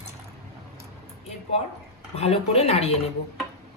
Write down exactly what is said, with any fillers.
এরপর ভালো করে নাড়িয়ে নেব।